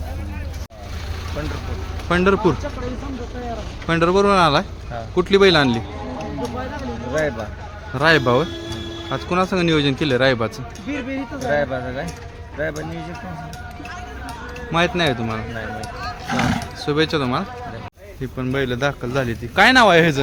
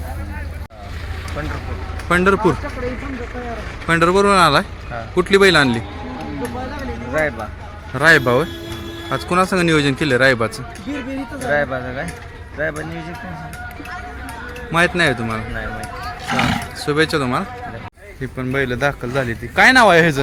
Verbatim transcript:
पंढरपूर पंढरपूर पंढरपूरवरून आलाय. कुठली बैल आणली? रायबा. रायबा होय. आज कुणासंग नियोजन केलं रायबाचं? रायबाचं काय रायबा नियोजन माहित नाही तुम्हाला? नाही माहित. हां शुभेच्छा तुम्हाला. ही पण बैल दाखल झाली. ती काय नाव आहे ह्याचं?